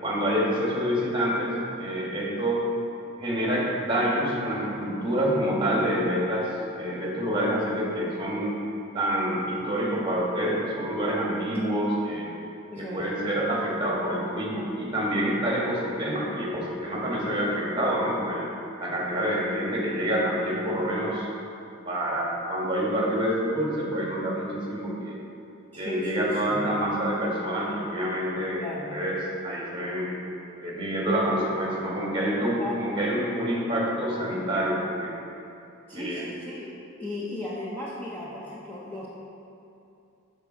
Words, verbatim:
Cuando hay exceso de visitantes, eh, esto genera daños en las estructuras como tal de, de estas, eh, de estos lugares así que, que son tan históricos para ustedes, que son lugares antiguos, que, que Sí. pueden ser afectados por el turismo. Y también está el ecosistema. El ecosistema también se ve afectado, ¿no? Por el- la cantidad de gente que llega también, por lo menos para cuando hay un partido de fútbol, se puede notar muchísimo que que Sí, llega sí, toda esta sí, masa de personas y obviamente claro. ustedes ahí se ven eh, viviendo la consecuencia, ¿no? Como que hay un, do- Claro. como que hay un, un impacto sanitario también, Sí, diría. sí, sí. Y y además, mira, por ejemplo, los